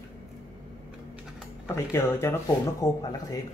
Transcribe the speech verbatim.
Có thể chờ cho nó khô, nó khô hoặc là có thể